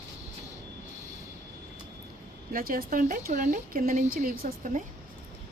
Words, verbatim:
ఇలా చేస్తూ ఉంటే చూడండి కింద నుంచి లీవ్స్ వస్తున్నాయి.